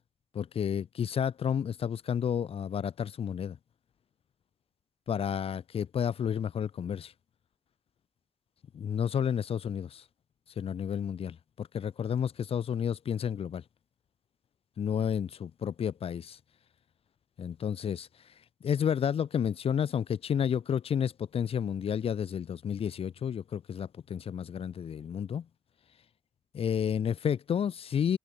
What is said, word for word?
porque quizá Trump está buscando abaratar su moneda para que pueda fluir mejor el comercio, no solo en Estados Unidos, sino a nivel mundial, porque recordemos que Estados Unidos piensa en global, no en su propio país. Entonces, es verdad lo que mencionas, aunque China, yo creo China es potencia mundial ya desde el dos mil dieciocho, yo creo que es la potencia más grande del mundo. Eh, en efecto, sí